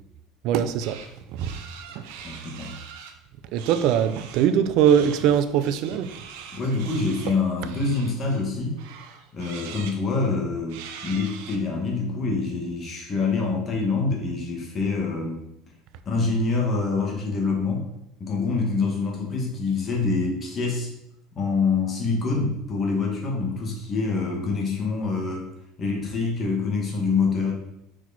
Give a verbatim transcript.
Voilà, c'est ça. Et toi, t'as, t'as eu d'autres euh, expériences professionnelles? Ouais, du coup, j'ai fait un deuxième stage aussi, euh, comme toi, euh, l'été dernier, du coup, et j'ai- je suis allé en Thaïlande et j'ai fait euh, ingénieur euh, recherche et développement. Donc, en gros, on était dans une entreprise qui faisait des pièces en silicone pour les voitures, donc tout ce qui est euh, connexion euh, électrique, euh, connexion du moteur.